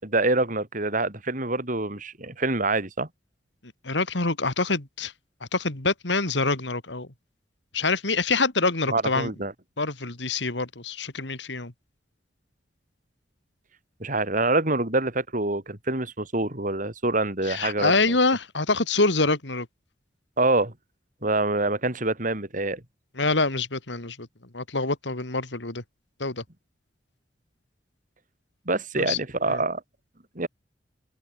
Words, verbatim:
ده ايه راجنر كده؟ ده ده فيلم برضو مش يعني فيلم عادي صح؟ راجناروك اعتقد. اعتقد باتمان ذا راجناروك، او مش عارف مين، في حد ما راجناروك تبع اعرفوش ده. مارفل دي سي برضه، بس مش فاكر مين فيهم. مش عارف انا راجنر ده اللي فاكره كان فيلم اسمه ثور، ولا ثور اند حاجه راجنر. ايوه اعتقد ثور ذا راجناروك. اه، ما ما كانش باتمان بتهيألي. لا لا، مش باتمان مش باتمان، ما اتلخبطت ما بين مارفل وده، ده وده. بس بس يعني ف